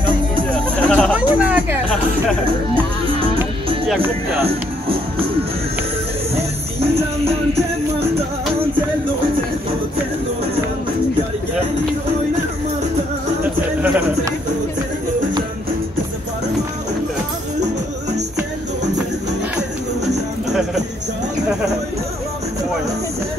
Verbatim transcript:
Een rondje maken. Ja, komt ja. Mooi.